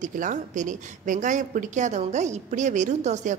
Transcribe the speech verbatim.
ஊற்றிக்கலாம். பெரிய வெங்காயம் பிடிக்காதவங்க இப்படியே வெறும் தோசையாக